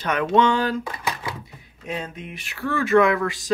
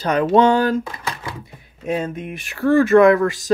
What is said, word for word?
Taiwan, and the screwdriver